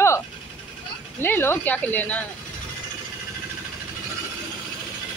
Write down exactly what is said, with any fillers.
ले लो, क्या लेना है।